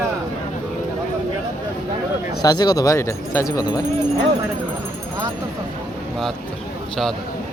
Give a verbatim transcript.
চাইছে কত ভাই? এটা চাইছে কত ভাই? বাহাত্তর। চা